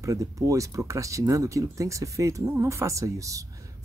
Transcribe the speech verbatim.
para depois, procrastinando aquilo que tem que ser feito. Não, não faça isso.